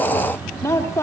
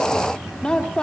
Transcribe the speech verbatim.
Not